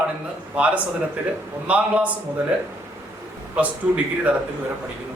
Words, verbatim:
ഇന്ന് ബാലസദനത്തിൽ ഒന്നാം ക്ലാസ് മുതൽ പ്ലസ് ടു ഡിഗ്രി തലത്തിൽ വരെ പഠിക്കുന്നു.